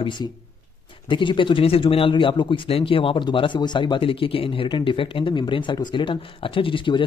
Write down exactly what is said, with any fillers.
RBC. देखिए जी, pathogenesis जो मैंने ऑलरेडी आप लोग को एक्सप्लेन किया है, वहां पर दोबारा से वो सारी बातें लिखी है कि inherent defect in the membrane cytoskeleton. अच्छा जी, जिसकी वजह